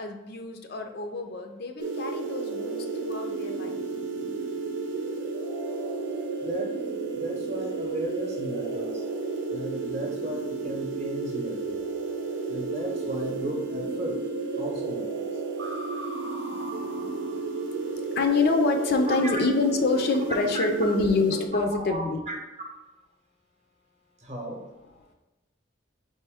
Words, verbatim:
abused or overworked, they will carry those wounds throughout their life. That that's why awareness matters, and that's why campaigns matter, and that's why group effort also matters. And you know what? Sometimes even social pressure can be used positively. How?